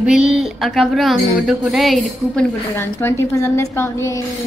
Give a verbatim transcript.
bill அதுக்கப்புறம் அங்கே ஒட்டு கூட இது கூப்பன் போட்டிருக்காங்க டுவெண்ட்டி பர்சன்டேஜ் டிஸ்கவுண்ட்